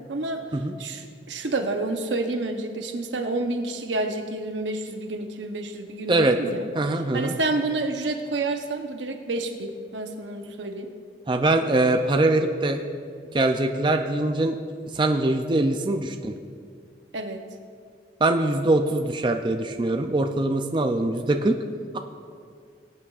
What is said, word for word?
Ama Hı hı. şu, şu da var, onu söyleyeyim öncelikle. Şimdi sen on bin kişi gelecek, yedi bin beş yüz bir gün, iki bin beş yüz bir gün Evet. dedin ya. Hı hı hı. Hani hı. sen buna ücret koyarsan bu direkt beş bin. Ben sana onu söyleyeyim. Ha ben e, para verip de gelecekler deyince sen yüzde ellisini düştün. Evet. Ben bir yüzde otuz düşer diye düşünüyorum. Ortalamasını alalım yüzde kırk.